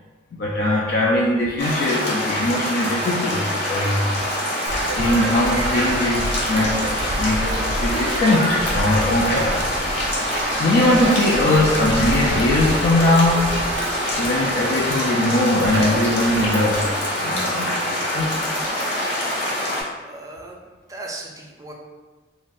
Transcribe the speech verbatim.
But uh, traveling in the future could be emotionally difficult because seeing how quickly might make us feel disconnected from our own past. Would you want to see Earth a million years from now, when everything we know and everyone we love uh, disappears? Uh, that's a deep one.